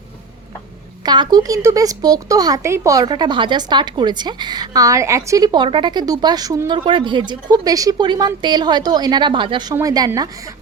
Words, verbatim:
কাকু কিন্তু বেশ পোক্ত হাতেই পরোটাটা ভাজা স্টার্ট করেছে। আর অ্যাকচুয়ালি পরোটাটাকে দুপাশ সুন্দর করে ভেজে, খুব বেশি পরিমাণ তেল হয়তো এনারা ভাজার সময় দেন না,